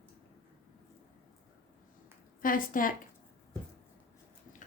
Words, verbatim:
First deck,